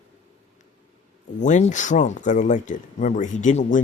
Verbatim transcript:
When Trump got elected, remember, he didn't win